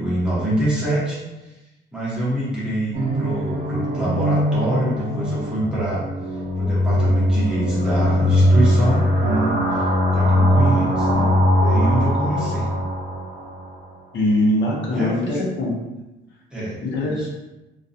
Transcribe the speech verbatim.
em noventa e sete, mas eu migrei para o laboratório, depois eu fui para o departamento de redes da instituição como técnico em redes, né? É aí onde eu comecei. Hum, E aí bacana, eu fiz, interessante. é, Interessante.